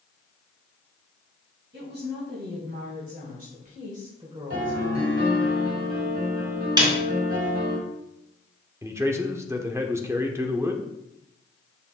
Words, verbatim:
It was not that he admired so much the piece, the girl was young. Any traces that the head was carried to the wood?